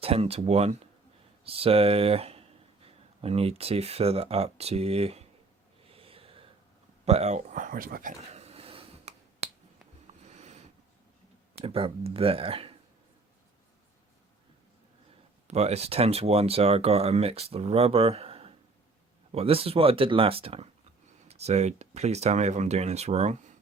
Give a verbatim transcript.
ten to one, so I need to fill that up to about, where's my pen? About there. But it's ten to one, so I gotta mix the rubber. Well, this is what I did last time, so please tell me if I'm doing this wrong.